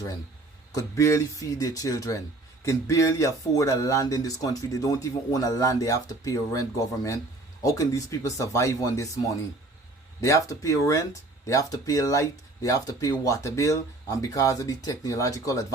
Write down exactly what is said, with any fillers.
could barely feed their children, can barely afford a land in this country. They don't even own a land. They have to pay a rent, government. How can these people survive on this money? They have to pay rent, they have to pay light, they have to pay water bill, and because of the technological advances